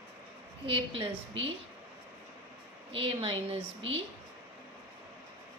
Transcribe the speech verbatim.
a plus b, a minus b,